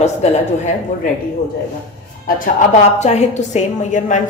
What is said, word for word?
बस गला जो है वो रेडी हो जाएगा। अच्छा, अब आप चाहे तो सेम मेजरमेंट